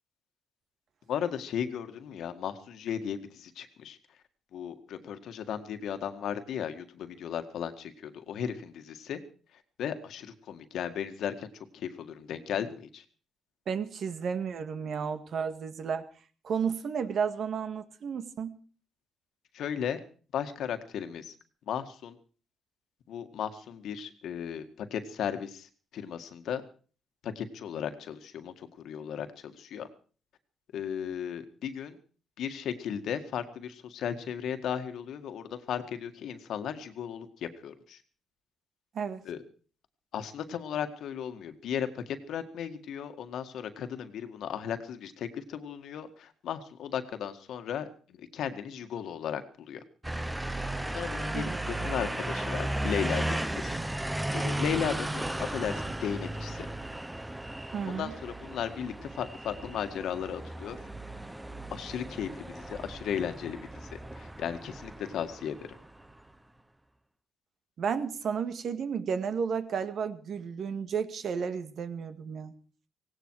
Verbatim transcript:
Bu arada şeyi gördün mü ya? Mahsun J diye bir dizi çıkmış. Bu Röportaj Adam diye bir adam vardı ya, YouTube'a videolar falan çekiyordu. O herifin dizisi ve aşırı komik. Yani ben izlerken çok keyif alıyorum. Denk geldi mi hiç? Ben hiç izlemiyorum ya o tarz diziler. Konusu ne? Biraz bana anlatır mısın? Şöyle, baş karakterimiz Mahsun. Bu Mahsun bir e, paket servis firmasında paketçi olarak çalışıyor. Motokurye olarak çalışıyor. Ee, Bir gün bir şekilde farklı bir sosyal çevreye dahil oluyor ve orada fark ediyor ki insanlar jigololuk yapıyormuş. Ee, Evet. Aslında tam olarak da öyle olmuyor. Bir yere paket bırakmaya gidiyor. Ondan sonra kadının biri buna ahlaksız bir teklifte bulunuyor. Mahsun o dakikadan sonra e, kendini jigolo olarak buluyor. Sonra bunun bir yakın arkadaşı var. Leyla diye biri. Leyla da çok affedersin değnekçisi. Ondan Hı. sonra bunlar birlikte farklı farklı maceralara atılıyor. Aşırı keyifli bir dizi, aşırı eğlenceli bir dizi. Yani kesinlikle tavsiye ederim. Ben sana bir şey diyeyim mi? Genel olarak galiba gülünecek şeyler izlemiyorum ya.